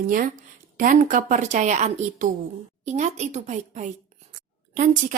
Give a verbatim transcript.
dan kepercayaan itu. Ingat itu baik-baik. Dan jika